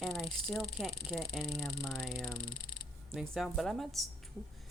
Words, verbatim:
and I still can't get any of my um things down, but I'm at